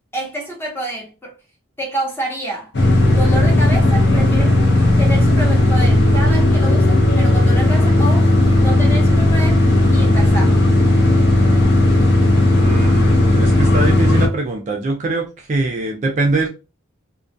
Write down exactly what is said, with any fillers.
Este superpoder te causaría dolor de cabeza, prefieres tener superpoder cada vez que lo uses, pero con dolor de cabeza, o no tener superpoder y estar sano. Es que está difícil la pregunta. Yo creo que depende